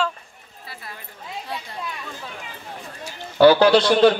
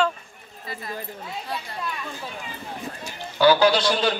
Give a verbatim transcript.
কত সুন্দর